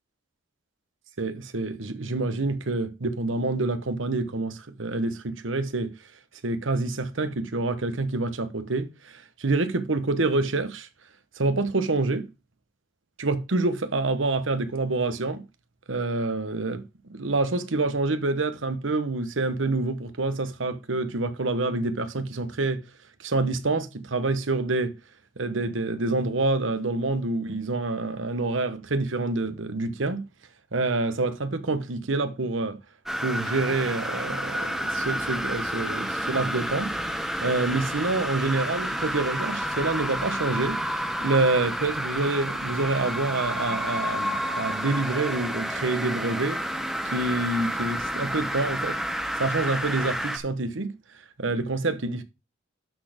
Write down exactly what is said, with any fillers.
C'est, c'est, j- j'imagine que, dépendamment de la compagnie et comment stru- elle est structurée, c'est, c'est quasi certain que tu auras quelqu'un qui va te chapeauter. Je dirais que pour le côté recherche, ça va pas trop changer. Tu vas toujours fa- avoir à faire des collaborations. Euh, la chose qui va changer peut-être un peu, ou c'est un peu nouveau pour toi, ça sera que tu vas collaborer avec des personnes qui sont très, qui sont à distance, qui travaillent sur des, euh, des, des- des endroits euh, dans le monde où ils ont un, un horaire très différent de- de- du tien. Euh, ça va être un peu compliqué là pour, euh, pour gérer euh, ce, ce, ce- ce laps de temps. Euh, mais sinon, en général, côté recherche, cela ne va pas changer. Le- Peut-être que vous aurez, vous aurez à avoir à, à- à- à délivrer ou ou créer des brevets qui, qui nécessitent un peu de temps en fait. Ça change un peu des articles scientifiques. Euh, le concept est différent.